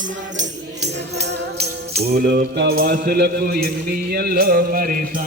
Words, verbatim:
భూలోక వాసులకు ఎన్నియల్లో మరి